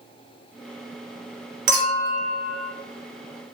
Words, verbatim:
(no speech)